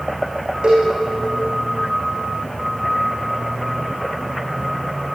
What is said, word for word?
(no speech)